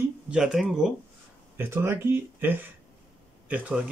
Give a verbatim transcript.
ya tengo esto de aquí, es esto de aquí.